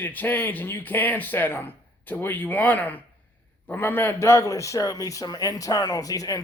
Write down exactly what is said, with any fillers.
to change, and you can set them to where you want them. But my man Douglas showed me some internals. He's in